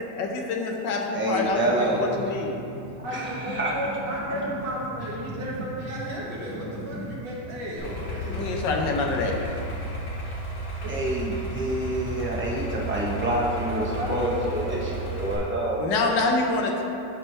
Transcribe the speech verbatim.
As he's in his passion card out there, what you need? We ain't trying to have none of that. Hey, yeah, I hate to buy blocks from the sports. Now, now you want to